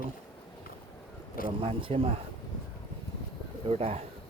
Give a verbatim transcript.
र मान्छेमा एउटा